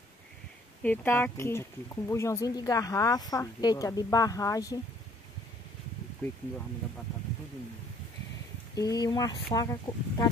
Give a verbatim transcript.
Ele tá aqui, aqui com um bujãozinho de garrafa, de eita, de barragem. E uma faca pra